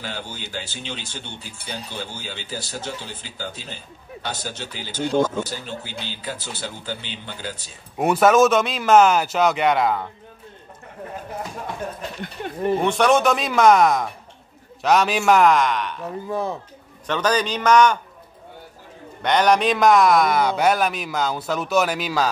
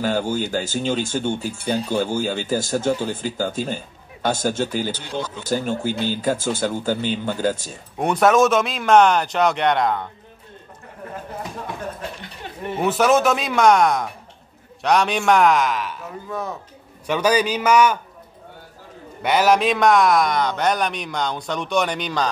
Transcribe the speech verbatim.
A voi e dai signori seduti fianco a voi avete assaggiato le frittatine? Assaggiatele sui vostri senno qui mi incazzo saluta Mimma grazie. Un saluto Mimma, ciao Chiara. Un saluto Mimma. Ciao Mimma. Ciao Mimma. Salutate Mimma. Bella Mimma, bella Mimma, un salutone Mimma.